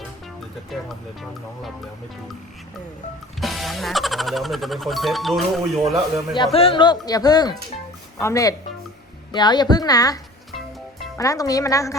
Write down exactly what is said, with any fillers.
หรือจะแก้ทำเลยเพราะน้องหลับแล้วไม่ดูเออนั้นนะแล้วมันจะเป็นคนเช็ดดูลูกโยนแล้วเริ่มไม่อย่าพึ่งลูกอย่าพึ่งออมเล็ตเดี๋ยวอย่าพึ่งนะมานั่งตรงนี้มานั่งข้าง